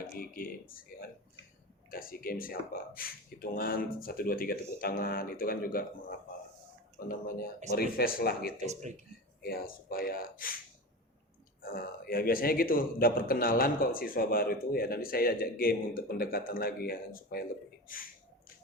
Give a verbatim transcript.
lagi games kan, kasih games siapa hitungan satu dua tiga tepuk tangan itu kan juga mengapa apa namanya merefresh lah gitu ya supaya uh, ya biasanya gitu udah perkenalan kok siswa baru itu ya nanti saya ajak game untuk pendekatan lagi ya kan supaya lebih